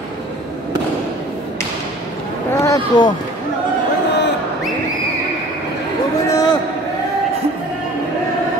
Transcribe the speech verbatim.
Ecco.